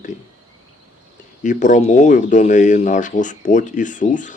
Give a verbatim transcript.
І промовив до неї наш Господь Ісус